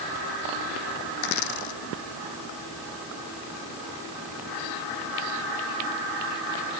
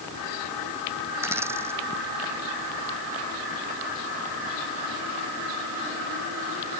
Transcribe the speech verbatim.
(no speech)